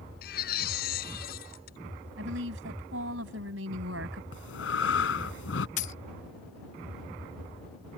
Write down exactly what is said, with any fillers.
I believe that all of the remaining work...